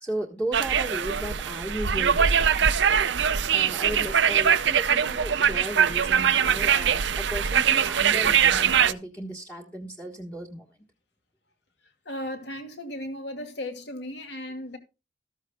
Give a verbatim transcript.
So those are the ways that I usually. Y luego allí en la casa, yo sí uh, sé que es para llevar, te dejaré un poco más de espacio, una malla más grande, para que los puedas poner así más. They can distract themselves in those moments. Uh, thanks for giving over the stage to me. And